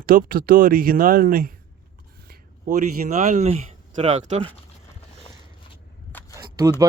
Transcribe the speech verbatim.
Тобто то оригінальний, оригінальний трактор. Тут